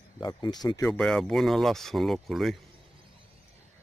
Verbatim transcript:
Dar cum sunt eu băiat bun, îl las în locul lui.